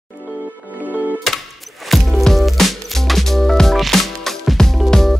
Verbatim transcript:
(no speech)